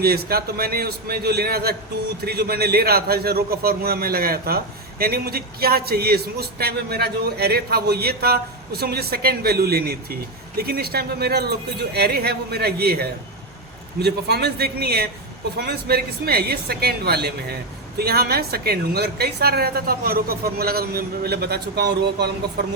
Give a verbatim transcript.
इसका तो मैंने उसमें जो लेना था टू थ्री जो मैंने ले रहा था, जैसे रो का फॉर्मूला में लगाया था, यानी मुझे क्या चाहिए इसमें। उस टाइम पे मेरा जो एरे था वो ये था, उसमें मुझे सेकंड वैल्यू लेनी थी, लेकिन इस टाइम पे मेरा जो एरे है वो मेरा ये है। मुझे परफॉर्मेंस देखनी है, परफॉर्मेंस मेरे किस में है, ये सेकंड वाले में है, तो यहाँ मैं सेकंड लूँगा। अगर कई सारे रहता तो आप रो का फॉर्मूला का मैं पहले बता चुका हूँ, रो कॉलम का फॉर्मूला